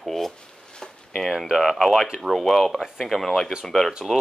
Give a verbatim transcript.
pool. And uh, I like it real well, but I think I'm going to like this one better. It's a little